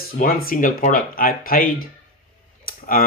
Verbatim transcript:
one single product. I paid